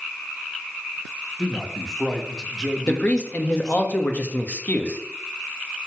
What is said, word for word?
Do not be frightened, Jody. The priest and his altar were just an excuse.